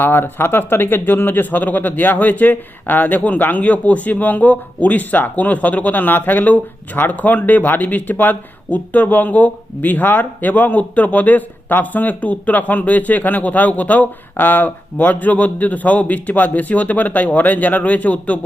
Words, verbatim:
আর সাতাশ তারিখের জন্য যে সতর্কতা দেওয়া হয়েছে, দেখুন গাঙ্গেয় পশ্চিমবঙ্গ, উড়িষ্যা কোনো সতর্কতা না থাকলেও ঝাড়খণ্ডে ভারী বৃষ্টিপাত, উত্তরবঙ্গ, বিহার এবং উত্তরপ্রদেশ, তার সঙ্গে একটু উত্তরাখণ্ড রয়েছে, এখানে কোথাও কোথাও বজ্রবিদ্যুৎ সহ বৃষ্টিপাত বেশি হতে পারে, তাই অরেঞ্জ অ্যালার্ট রয়েছে উত্তর